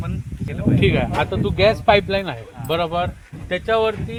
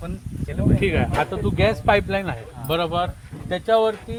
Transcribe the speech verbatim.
पण ठीक आहे. आता तू गॅस पाईपलाईन आहे बरोबर, त्याच्यावरती